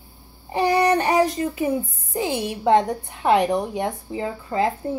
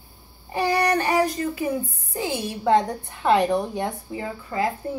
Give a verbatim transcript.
And as you can see by the title, yes, we are crafting